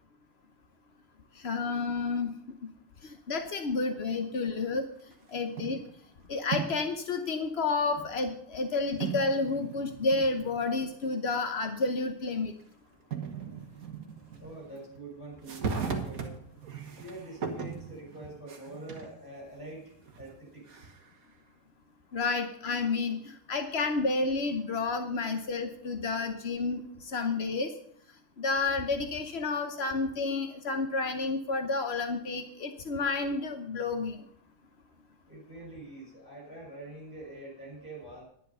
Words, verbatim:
Um, that's a good way to look at it. I tend to think of ath- athletic who push their bodies to the absolute limit. Oh, that's good one to consider. Fewer disciplines requires for more uh, elite athletics. Right, I mean, I can barely drag myself to the gym some days. The dedication of something, some training for the Olympic, it's mind blowing. It really is. I tried running a ten k once